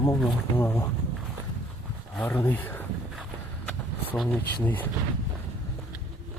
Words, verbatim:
Мовно гарний сонячний